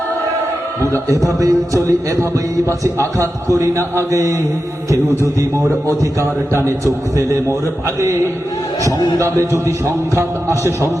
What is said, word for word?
মোরা এভাবেই চলি এভাবেই বাঁচি আঘাত করি না আগে কেউ যদি মোর অধিকার টানে চোখ ফেলে মোর ভাগে সংগ্রামে যদি সংঘাত আসে